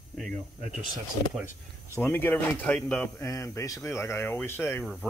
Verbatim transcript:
There you go. That just sets it in place. So let me get everything tightened up, and basically, like I always say, reverse